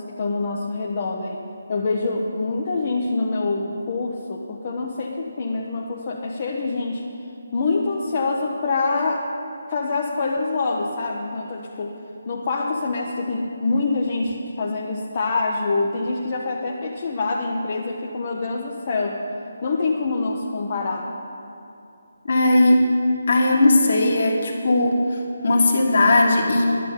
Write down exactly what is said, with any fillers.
que estão no nosso redor, né? Eu vejo muita gente no meu curso, porque eu não sei o que tem, mas o meu curso é cheio de gente muito ansiosa pra fazer as coisas logo, sabe? Então, eu tô, tipo, no quarto semestre tem muita gente fazendo estágio, tem gente que já foi até efetivada em empresa, eu fico, meu Deus do céu, não tem como não se comparar. Ai, ai, eu não sei, é tipo uma ansiedade e